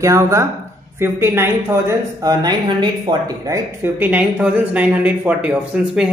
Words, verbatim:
क्या होगा fifty nine thousand nine hundred forty, right, fifty nine thousand nine hundred forty options में है।